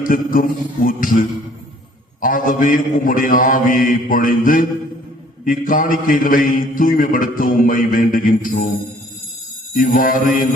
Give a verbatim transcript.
ஊற்று. ஆகவே உம்முடைய ஆவியை பொழிந்து இக்காணிக்கைகளை தூய்மைப்படுத்த உம்மை வேண்டுகின்றோம். இவ்வாறு